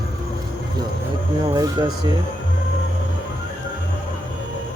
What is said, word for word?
રાતના વાગ્યા છે